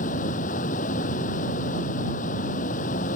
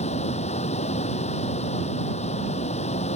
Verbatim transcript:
(no speech)